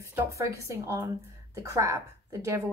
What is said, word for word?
Stop focusing on the crap, the devil